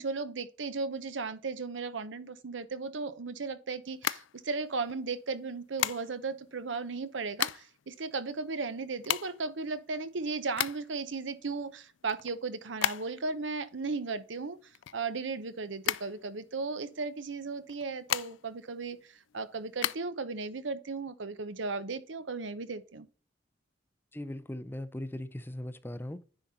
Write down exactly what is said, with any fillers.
जो लोग देखते हैं, जो मुझे जानते हैं, जो मेरा कंटेंट पसंद करते हैं, वो तो मुझे लगता है कि उस तरह के कमेंट देखकर भी उन पे बहुत ज़्यादा तो प्रभाव नहीं पड़ेगा। इसलिए कभी-कभी रहने देती हूँ, पर कभी लगता है ना कि ये जानबूझकर ये चीज़ें क्यों बाकियों को दिखाना बोलकर मैं नहीं करती हूँ। अ, डिलीट भी कर देती हूँ कभी-कभी। तो इस तरह की चीज़ होती है, तो कभी-कभी अ, कभी करती हूँ, कभी नहीं भी करती हूँ, कभी-कभी जवाब देती हूँ, कभी नहीं भी देती हूँ। जी, बिल्कुल, मैं पूरी तरीके से समझ पा रहा हूँ।